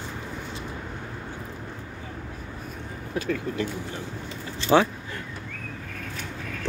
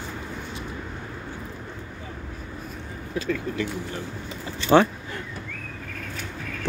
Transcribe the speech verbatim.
Hả?